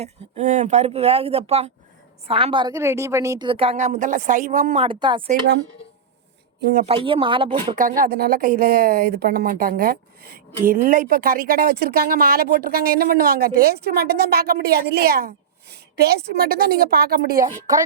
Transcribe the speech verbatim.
பருப்பு வேகுதப்பா. சாம்பாருக்கு ரெடி பண்ணிகிட்டு இருக்காங்க. முதல்ல சைவம், அடுத்த அசைவம். இவங்க பையன் மாலை போட்டிருக்காங்க, அதனால கையில் இது பண்ண மாட்டாங்க. இல்லை, இப்போ கறிக்கடை வச்சுருக்காங்க, மாலை போட்டிருக்காங்க, என்ன பண்ணுவாங்க? டேஸ்ட்டு மட்டும்தான் பார்க்க முடியாது இல்லையா? டேஸ்ட்டு மட்டும்தான் நீங்கள் பார்க்க முடியாது. கரெக்ட்.